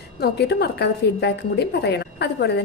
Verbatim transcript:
നോക്കിയിട്ട് മറക്കാതെ ഫീഡ്ബാക്കും കൂടിയും പറയണം. അതുപോലെ